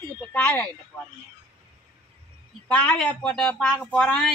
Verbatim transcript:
இப்போ காய் வாங்கிட்டு போறேன். காயை போட்ட பார்க்க போறேன்.